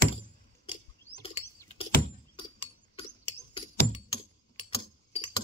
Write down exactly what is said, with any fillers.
(no speech)